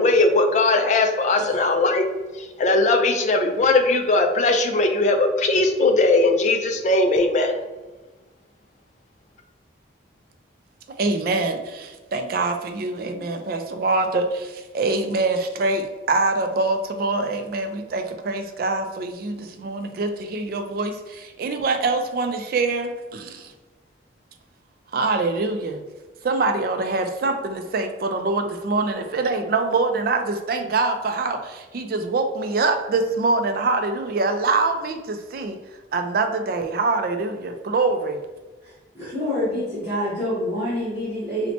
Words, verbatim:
way of what God has for us in our life. And I love each and every one of you. God bless you. May you have a peaceful day. In Jesus' name, amen. Amen. Thank God for you. Amen, Pastor Wanda. Amen. Straight out of Baltimore. Amen. We thank and praise God for you this morning. Good to hear your voice. Anyone else want to share? Hallelujah. Somebody ought to have something to say for the Lord this morning. If it ain't no more, then I just thank God for how he just woke me up this morning. Hallelujah. Allowed me to see another day. Hallelujah. Glory. Glory be to God. Good morning, meeting ladies.